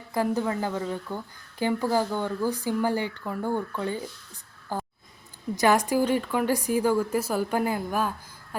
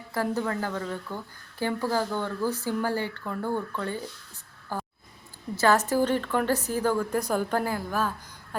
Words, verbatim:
ಕಂದು ಬಣ್ಣ ಬರಬೇಕು, ಕೆಂಪಗಾಗೋವರೆಗೂ ಸಿಮ್ಮಲ್ಲೇ ಇಟ್ಕೊಂಡು ಹುರ್ಕೊಳ್ಳಿ. ಜಾಸ್ತಿ ಉರಿ ಇಟ್ಕೊಂಡ್ರೆ ಸೀದೋಗುತ್ತೆ, ಸ್ವಲ್ಪನೇ ಅಲ್ವಾ,